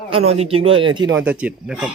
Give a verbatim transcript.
อ่ะนอนจริงๆด้วยที่นอนตาจิตนะครับ